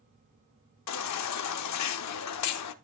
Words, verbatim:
(no speech)